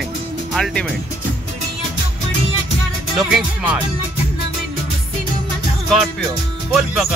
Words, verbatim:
Ultimate. Looking smart. Scorpio. Full bucket.